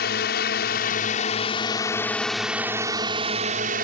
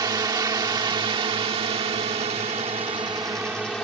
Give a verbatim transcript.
(no speech)